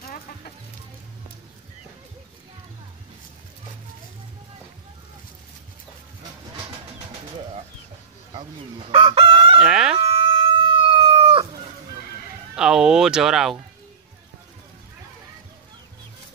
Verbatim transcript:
Eh? Oh, jauh.